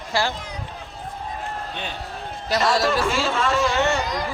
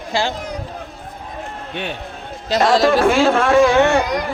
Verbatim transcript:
কেমন